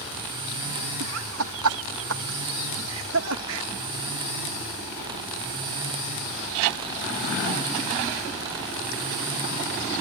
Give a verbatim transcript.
(no speech)